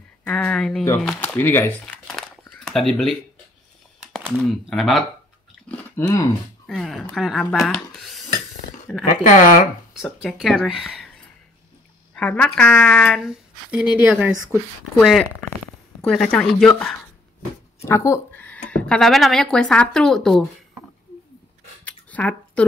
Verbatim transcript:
Ah, ini. Tuh, ini guys. Tadi beli. Hmm, enak banget. Hmm. Eh, makanan Abah. Ceker. Sop ceker. Selamat makan. Ini dia guys, kue kue kacang hijau. Aku kata Abah namanya kue satru tuh. Satu